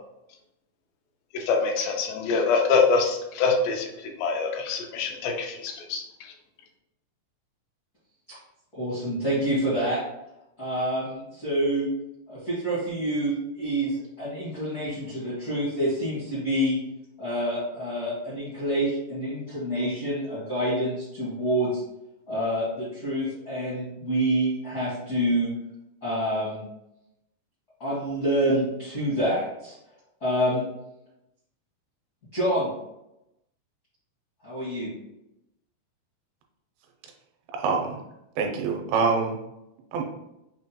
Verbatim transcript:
if that makes sense. And yeah, that, that that's that's basically my uh, submission. Thank you for the space. Awesome, thank you for that. Um, so, uh, Fitra, for you is an inclination to the truth. There seems to be uh, uh, an inclination, an inclination, a guidance towards uh, the truth, and we have to um, unlearn to that. Um, John, how are you? Um, thank you. Um, I'm